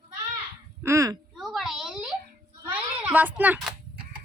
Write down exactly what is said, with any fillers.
వస్తున్నా